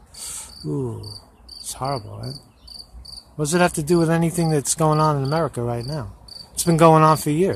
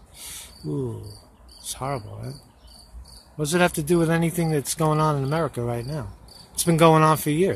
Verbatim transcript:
Ooh, it's horrible, right? What does it have to do with anything that's going on in America right now? It's been going on for years.